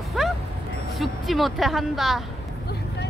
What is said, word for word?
죽지 못해 한다.